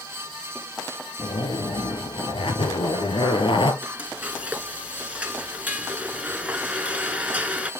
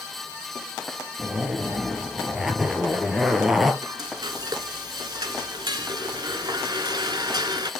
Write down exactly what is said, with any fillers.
(no speech)